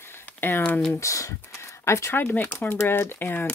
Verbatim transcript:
And I've tried to make cornbread, and